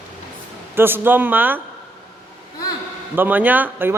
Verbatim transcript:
Terus doma, domanya bagaimana?